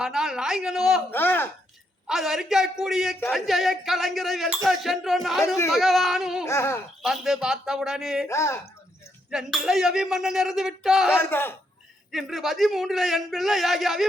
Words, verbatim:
ஆனால் நாங்களும் அது இருக்கக்கூடிய கஞ்சைய கலங்கரை வெல்ல சென்றோம். நானும் பகவானும் வந்து பார்த்தவுடனே என் பிள்ளை அபிமன்னன் இறந்து விட்டார். இன்று பதிமூன்றுல என் பிள்ளையாகி அபி